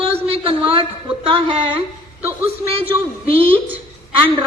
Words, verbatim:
में कन्वर्ट होता है तो उसमें जो व्हीट एंड